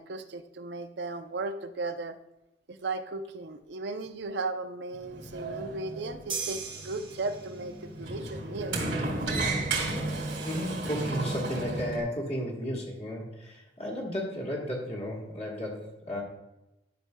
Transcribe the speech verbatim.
acoustic to make them work together. It's like cooking. Even if you have amazing ingredients, it takes good chef to make a delicious meal. Mm, cooking something like uh, cooking with music. You know, I love that. I like that. You know, I like that. Uh,